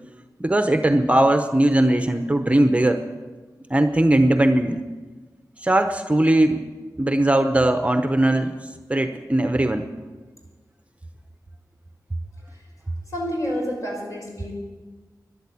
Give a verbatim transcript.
because it empowers new generation to dream bigger and think independently. Sharks truly brings out the entrepreneurial spirit in everyone. Something else that fascinates me